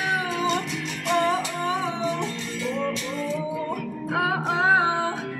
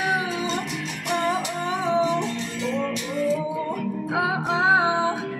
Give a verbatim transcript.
oh, oh, oh, oh, oh, oh.